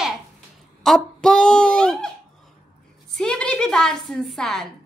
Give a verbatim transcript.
Appa! Sevri bibersin sen.